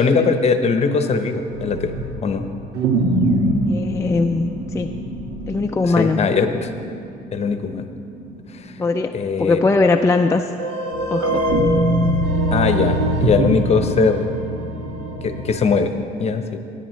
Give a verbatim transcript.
¿El único, el único ser vivo en la Tierra, o no? Eh, sí, el único Sí, humano. ah, el, el único humano. Podría, porque puede ver Eh, a plantas. Ojo. ah, ya, ya, el único ser que, que se mueve. Ya, sí.